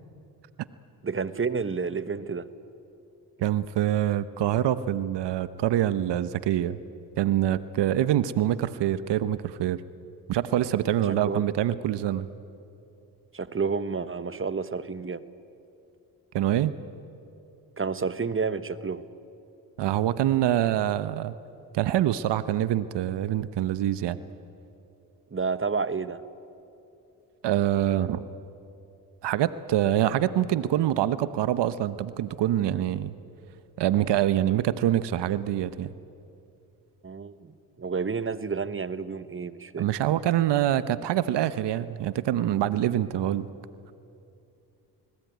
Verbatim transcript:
ده كان فين ال- الايفنت ده؟ كان في القاهرة في القرية الذكية. كان ايفنت اسمه ميكر فير، كايرو ميكر فير. مش عارف هو لسه بيتعمل ولا لا، وكان شكله بيتعمل كل سنة. شكلهم ما شاء الله صارفين جامد. كانوا ايه؟ كانوا صارفين جامد شكلهم. آه، هو كان آه، كان حلو الصراحة. كان ايفنت ايفنت كان لذيذ يعني. ده تبع ايه ده؟ آه، حاجات آه، يعني حاجات ممكن تكون متعلقة بكهرباء أصلا. أنت ممكن تكون يعني آه، ميكا يعني ميكاترونكس والحاجات ديت يعني. مم. وجايبين الناس دي تغني يعملوا بيهم ايه مش فاهم. مش هو كان آه، كانت حاجة في الآخر يعني يعني ده كان بعد الايفنت بقول.